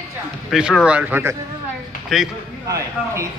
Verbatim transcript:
Thanks for the ride. Okay. Keith? Hi, Keith.